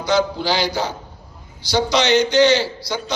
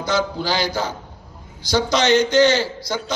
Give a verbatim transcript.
पुन्हा येतात. सत्ता येते, सत्ता